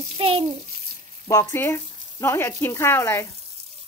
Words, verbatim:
เป็นบอกสิน้องอยากกินข้าวอะไร